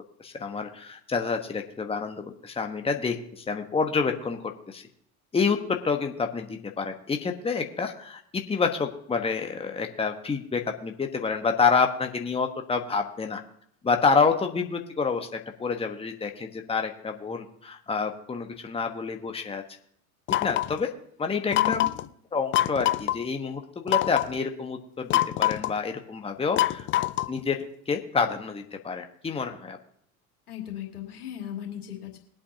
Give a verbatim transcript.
করতেছে। আমার চাচা-চাচীরা কিভাবে আনন্দ করতেছে আমি এটা দেখতেছি, আমি পর্যবেক্ষণ করতেছি। এই উত্তরটাও কিন্তু আপনি দিতে পারেন। এক্ষেত্রে একটা ইতিবাচক মানে একটা ফিডব্যাক আপনি পেতে পারেন বা তারা আপনাকে নিয়ে অতটা ভাববে না। বা তারাও তো বিব্রতিকর অবস্থায় একটা পড়ে যাবে যদি দেখে যে তার একটা বোন আ কোন কিছু না বলেই বসে আছে। ঠিক না? তবে মানে এটা একটা অংশ আরকি যে এই মুহূর্তগুলাতে আপনি এরকম উত্তর দিতে পারেন বা এরকম ভাবেও নিজেরকে প্রাধান্য দিতে পারেন। কি মনে হয় আপনার? একদম, একদম। হ্যাঁ, আমার নিজের কাছে